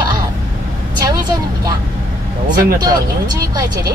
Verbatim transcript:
앞 좌회전입니다. 오백 미터 속도 유지 과제를